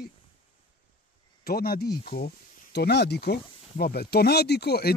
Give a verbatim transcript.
Tonadico? Tonadico? Vabbè, Tonadico e